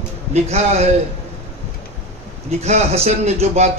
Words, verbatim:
लिखा है, लिखा हसन ने जो बात